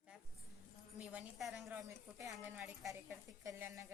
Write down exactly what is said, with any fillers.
मी Vanita Rangrao Mirkute, anganwadi कार्यकर्ती, कल्याण नगर.